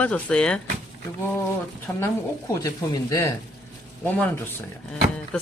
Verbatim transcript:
줬어요? 이거 참나무 오크 제품인데 오만 원 줬어요. 에,